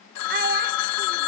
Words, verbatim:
I asked him.